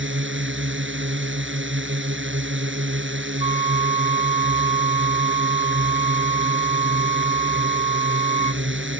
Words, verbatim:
(no speech)